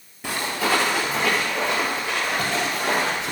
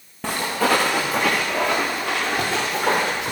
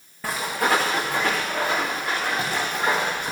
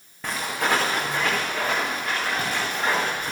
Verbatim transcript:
(no speech)